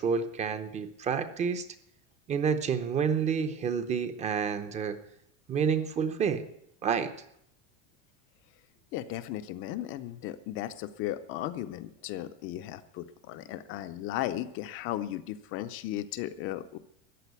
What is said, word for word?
control can be practiced in a genuinely healthy and uh, meaningful way, right? Yeah, definitely, man. And uh, that's a fair argument uh, you have put on. And I like how you differentiate uh,